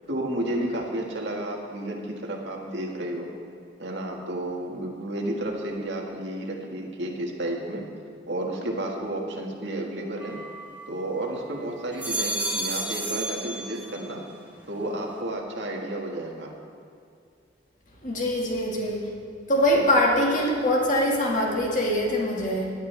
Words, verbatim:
तो मुझे भी काफ़ी अच्छा लगा आप वीगन की तरफ आप देख रहे हो, है ना? तो म मेरी तरफ से भी आप यही रखिए केक इस टाइप में और उसके पास वो ऑप्शंस भी अवेलेबल है। तो और उसमें बहुत सारी डिज़ाइन्स भी हैं, आप एक बार जाके विज़िट करना, तो आपको अच्छा आइडिया हो जाएगा। जी, जी, जी। तो वही पार्टी के लिए बहुत सारी सामग्री चाहिए थे मुझे।